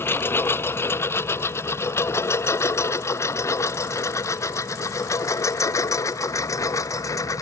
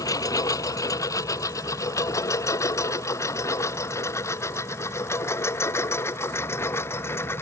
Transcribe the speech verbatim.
(no speech)